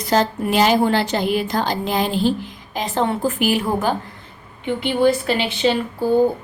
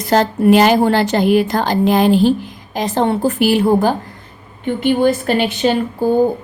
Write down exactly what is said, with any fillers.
साथ न्याय होना चाहिए था, अन्याय नहीं, ऐसा उनको फील होगा, क्योंकि वो इस कनेक्शन को